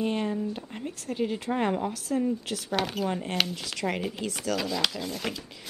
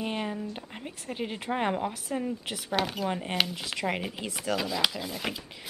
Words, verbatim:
and I'm excited to try them. Austin just grabbed one and just tried it. He's still in the bathroom, I think,